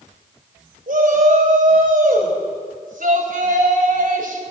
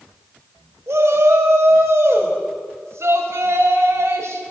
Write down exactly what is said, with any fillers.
(no speech)